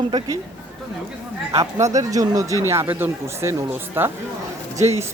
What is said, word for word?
নামটা কি? আপনাদের জন্য যিনি আবেদন করছেন ওলস্তা, যে